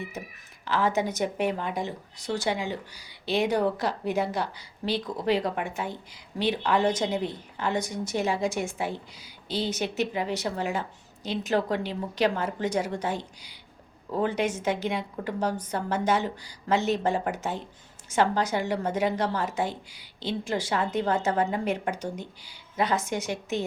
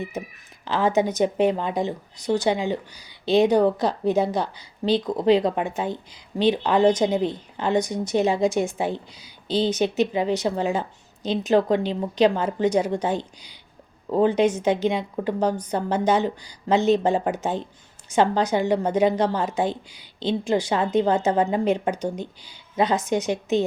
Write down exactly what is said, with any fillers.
అతను చెప్పే మాటలు, సూచనలు ఏదో ఒక విధంగా మీకు ఉపయోగపడతాయి. మీరు ఆలోచనవి ఆలోచించేలాగా చేస్తాయి. ఈ శక్తి ప్రవేశం వలన ఇంట్లో కొన్ని ముఖ్య మార్పులు జరుగుతాయి. వోల్టేజ్ తగ్గిన కుటుంబం సంబంధాలు మళ్ళీ బలపడతాయి. సంభాషణలు మధురంగా మారుతాయి. ఇంట్లో శాంతి వాతావరణం ఏర్పడుతుంది. రహస్య శక్తి